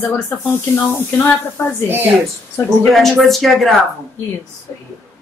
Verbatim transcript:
Agora você está falando que não, que não é para fazer. É. Isso. Só que as coisas que agravam. Isso.